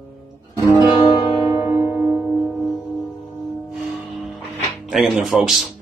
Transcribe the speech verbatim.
Hang in there, folks.